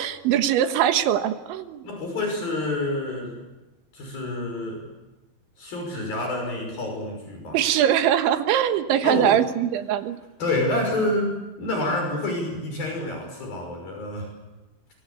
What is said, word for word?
你就直接猜出来了。那不会是就是修指甲的那一套工具吧？是，那看起来是挺简单的。对，但是那玩意儿不会一一天用两次吧？我觉得